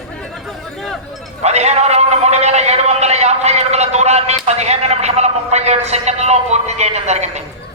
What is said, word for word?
పదిహేనో రౌండ్ మూడు వేల ఏడు వందల యాభై అడుగుల దూరాన్ని పదిహేను నిమిషముల ముప్పై ఏడు సెకండ్లలో పూర్తి చేయడం జరిగింది.